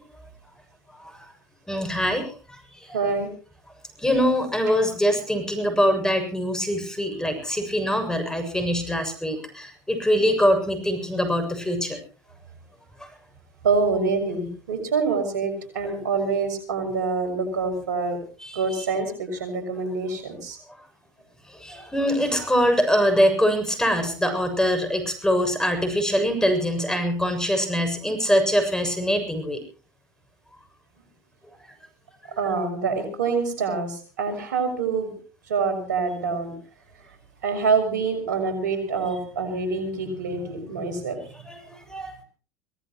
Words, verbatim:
Mm, hi. Hi. You know, I was just thinking about that new sci-fi, like sci-fi novel I finished last week. It really got me thinking about the future. Oh, really? Which one was it? I'm always on the lookout for good science fiction recommendations. Mm, it's called uh, The Echoing Stars. The author explores artificial intelligence and consciousness in such a fascinating way. Ah, The Echoing Stars. I'll have to jot that down. I have been on a bit of a reading kick lately myself.